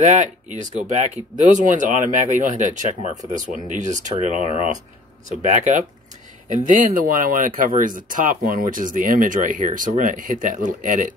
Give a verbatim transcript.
that, you just go back. Those ones automatically, you don't have to check mark for this one. You just turn it on or off. So back up. And then the one I want to cover is the top one, which is the image right here. So we're going to hit that little edit